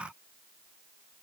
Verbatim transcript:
(no speech)